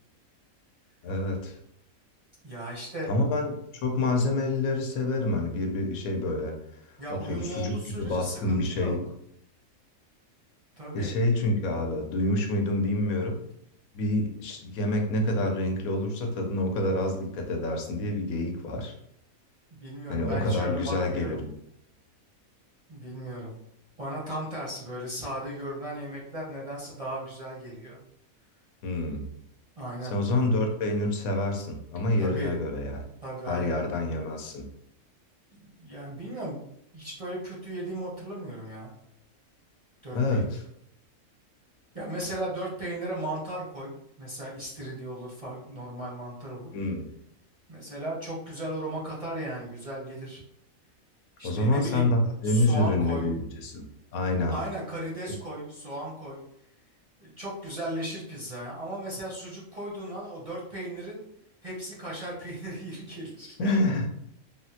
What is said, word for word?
Evet. Ya işte Ama ben çok malzemelileri severim. Hani bir bir şey böyle ya atıyorum uyum olduğu sucuk gibi sürece baskın bir sıkıntı şey. yok. Ya Tabii. şey çünkü abi duymuş muydum bilmiyorum. Bir ş- yemek ne kadar renkli olursa tadına o kadar az dikkat edersin diye bir geyik var. Hani Bilmiyorum. o Ben hiç kadar öyle güzel gelir. bakmıyorum. Bilmiyorum. Bana tam tersi böyle sade görünen yemekler nedense daha güzel geliyor. Hmm. Sen o Aynen. zaman dört peynir seversin ama yerine Tabii. göre yani. Tabii Her abi. yerden yemezsin. Yani bilmiyorum. Hiç böyle kötü yediğimi hatırlamıyorum ya. Dört Evet. peynir. Ya mesela dört peynire mantar koy. Mesela istiridye olur, farklı normal mantar olur. Hmm. Mesela çok güzel aroma katar yani. Güzel gelir. O İşte zaman ne sen bileyim daha deniz soğan koy. ürünlerincisin. Aynen. Aynen karides koy, soğan koy. Çok güzelleşir pizza ya. Ama mesela sucuk koyduğun an o dört peynirin hepsi kaşar peyniri gibi gelir.